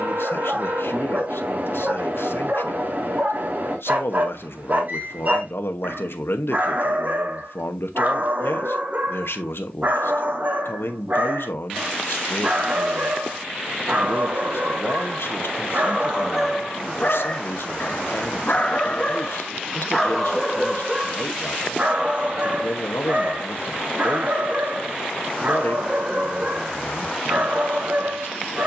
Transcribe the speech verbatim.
I'm exceptionally curious about to say thank you. Some of the letters were oddly formed, other letters were indicated rather than formed at all. Yes, there she was at last, coming bows on, straight and to the roller coaster. Why, she was completed in the night, and for some reason confined to the house. Mister Jones had promised to come out that night and bring another man with him to Grimsby. Mary, very well,